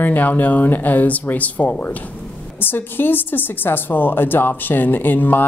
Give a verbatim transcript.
are now known as Race Forward. So keys to successful adoption in my